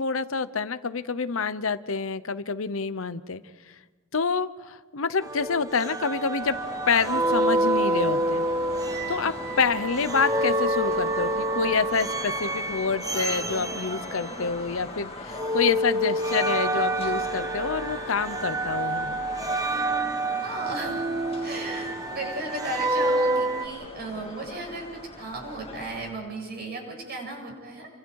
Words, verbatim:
थोड़ा-सा होता है ना, कभी-कभी मान जाते हैं, कभी-कभी नहीं मानते। तो मतलब जैसे होता है ना, कभी-कभी जब पेरेंट्स समझ नहीं रहे होते हैं, तो आप पहले बात कैसे शुरू करते हो कि कोई ऐसा स्पेसिफिक वर्ड्स है जो आप यूज़ करते हो, या फिर कोई ऐसा जेस्चर है जो आप यूज़ करते हो और वो काम करता हो? बिल्कुल बताना चाहूँगी कि अ, मुझे अगर कुछ काम होता है मम्मी से या कुछ कहना होता है